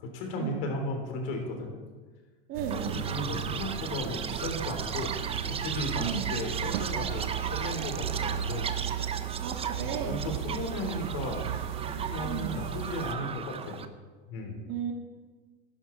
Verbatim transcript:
그 출장 뷔페 한번 부른 적 있거든. 응. 생각보다 비쌀 것 같고 굳이 막 이게 생각보다 아 그래? 또 소문하니까 그냥 문제 아닌 것 같아. 음. 음.